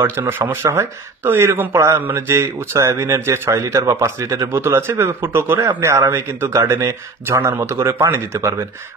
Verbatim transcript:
খাওয়ার জন্য সমস্যা হয়। তো এরকম মানে যে উৎস অ্যাভিনের যে ছয় লিটার বা পাঁচ লিটারের বোতল আছে এভাবে ফুটো করে আপনি আরামে কিন্তু গার্ডেনে ঝর্ণার মতো করে পানি দিতে পারবেন।